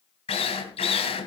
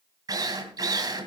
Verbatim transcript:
(no speech)